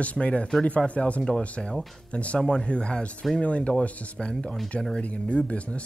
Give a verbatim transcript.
Just made a thirty-five thousand dollar sale, and someone who has three million dollars to spend on generating a new business